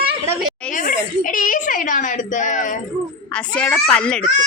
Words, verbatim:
ഈ സൈഡാണ് എടുത്തത്. അസയുടെ പല്ലെടുത്തു.